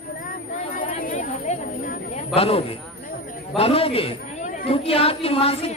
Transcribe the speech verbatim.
बनोगे बनोगे क्योंकि आपकी मानसिक